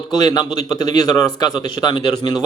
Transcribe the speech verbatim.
коли нам будуть по телевізору розказувати, що там іде розмінування,